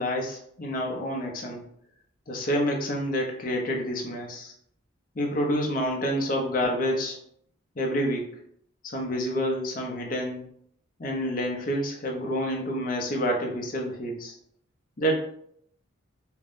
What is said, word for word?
lies in our own action, the same action that created this mess. We produce mountains of garbage every week, some visible, some hidden, and landfills have grown into massive artificial heaths that